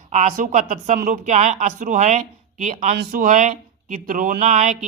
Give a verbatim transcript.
आंसू का तत्सम रूप क्या है? अश्रु है कि अंशु है कि त्रोना है कि